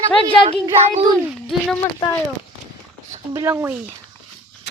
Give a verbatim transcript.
Tara, jogging tayo dun. Dun naman tayo. Sa kabilang way.